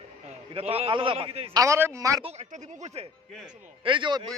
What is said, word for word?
এটা তো আলাদা। আমারে মারবো একটা দিমু কইছে এই যে